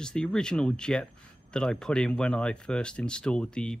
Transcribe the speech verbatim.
is the original jet that I put in when I first installed the